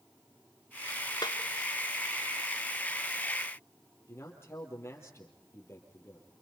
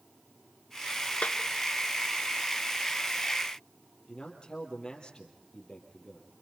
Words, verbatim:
Do not tell the master, he begged the goat.